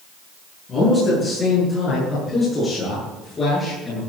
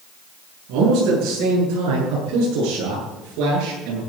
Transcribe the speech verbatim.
Almost at the same time, a pistol shot, flash, and